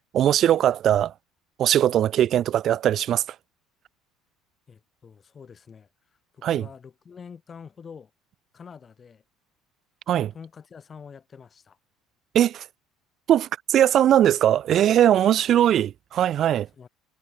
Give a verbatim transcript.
面白かったお仕事の経験とかってあったりしますか？えっと、そうですね。はい。僕はろくねんかんほどカナダではい。とんかつ屋さんをやってました。え、とんかつ屋さんなんですか？ええー、面白い。はいはい。